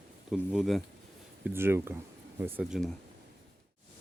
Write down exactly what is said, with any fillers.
тут буде підживка висаджена.